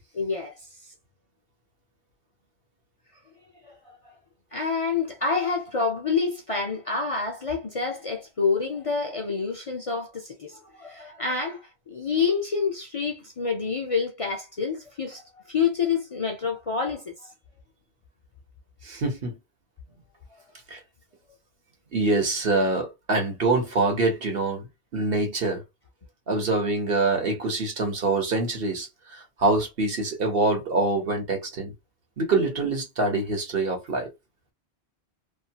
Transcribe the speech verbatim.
Yes. And I had probably spent hours like just exploring the evolutions of the cities. And ancient streets, medieval castles, fu- futurist metropolises. Yes, uh, and don't forget, you know, nature, observing uh, ecosystems over centuries, how species evolved or went extinct. We could literally study history of life.